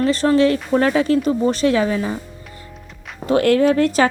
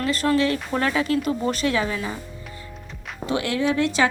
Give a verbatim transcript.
সঙ্গে সঙ্গে এই খোলাটা কিন্তু বসে যাবে না। তো এইভাবেই